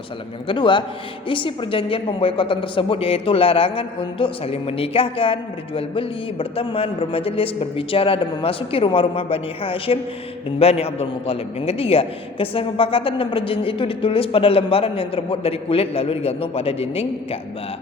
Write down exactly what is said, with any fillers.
Yang kedua, isi perjanjian pemboikotan tersebut yaitu larangan untuk saling menikahkan, berjual beli, berteman, bermajelis, berbicara, dan memasuki rumah-rumah Bani Hashim dan Bani Abdul Muthalib. Yang ketiga, kesepakatan dan perjanjian itu ditulis pada lembaran yang terbuat dari kulit lalu digantung pada dinding Ka'bah.